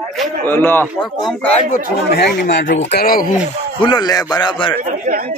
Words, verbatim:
ल कम काट बो हेंग नि मान्छेको करो फुलो ले बराबर